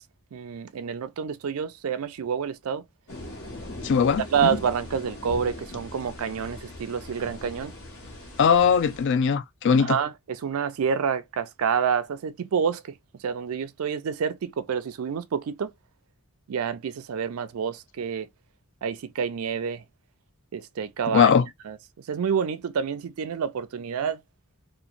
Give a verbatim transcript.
mm, en el norte donde estoy yo, se llama Chihuahua el estado. Chihuahua. Están las Barrancas del Cobre, que son como cañones, estilo así el Gran Cañón. Oh, qué entretenido, qué bonito. Ajá, es una sierra, cascadas, hace tipo bosque. O sea, donde yo estoy es desértico, pero si subimos poquito, ya empiezas a ver más bosque, ahí sí cae nieve, este, hay Wow. cabañas. O sea, es muy bonito también si tienes la oportunidad.